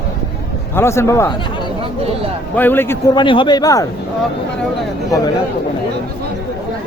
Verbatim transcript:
ভালো আছেন বাবা? এগুলো কি কোরবানি হবে এবার? হবে না কোরবানি